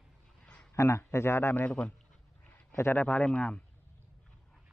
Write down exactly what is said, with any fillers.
นั่นนะจะจะได้มาได้ทุกคนจะจะได้พระเล่มงาม